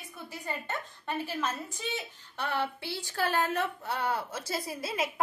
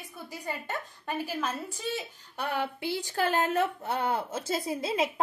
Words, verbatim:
Kurti set మనకి మంచి peach colour లో వచ్చేసింది. నెక్